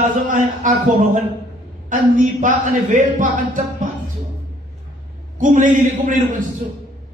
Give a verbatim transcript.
Azong ako rohan an nipa an vel pa an tap pa kum lay lili kum lay kum